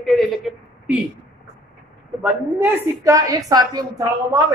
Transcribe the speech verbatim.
એટલે કે ટી બંને સિક્કા એક સાથે ઉથાળવામાં આવે